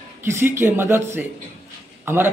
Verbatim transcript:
किसी के मदद से हमारा